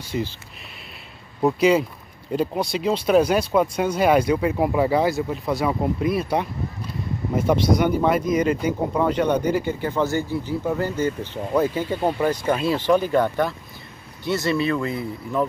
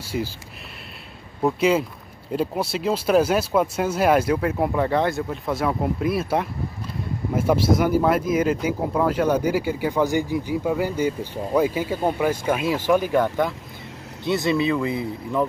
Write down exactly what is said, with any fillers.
Francisco. Porque ele conseguiu uns trezentos, quatrocentos reais. Deu para ele comprar gás, deu para ele fazer uma comprinha, tá? Mas tá precisando de mais dinheiro. Ele tem que comprar uma geladeira que ele quer fazer din-din para vender, pessoal. Olha, quem quer comprar esse carrinho é só ligar, tá? quinze mil e